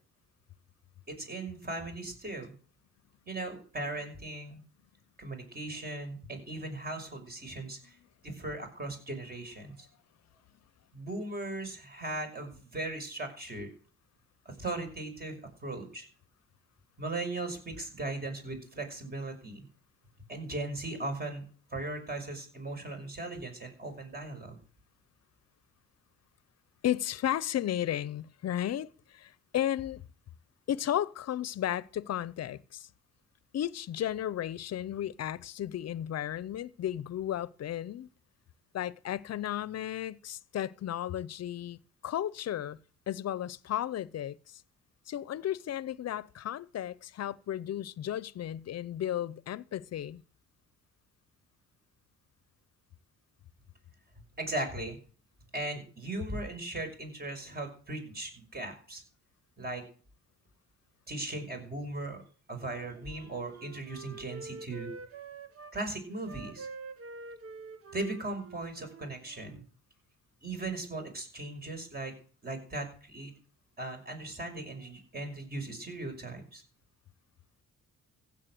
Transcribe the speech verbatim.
It's in families too. You know, parenting, communication, and even household decisions differ across generations. Boomers had a very structured, authoritative approach. Millennials mix guidance with flexibility, and Gen Z often prioritizes emotional intelligence and open dialogue. It's fascinating, right? And it all comes back to context. Each generation reacts to the environment they grew up in, like economics, technology, culture, as well as politics. So understanding that context help reduce judgment and build empathy. Exactly. And humor and shared interests help bridge gaps, like teaching a boomer a viral meme or introducing Gen Z to classic movies. They become points of connection. Even small exchanges like like that create uh, understanding and, and reduce stereotypes.